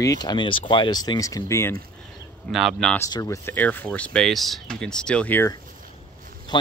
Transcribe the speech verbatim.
I mean, as quiet as things can be in Knob Noster with the Air Force Base, you can still hear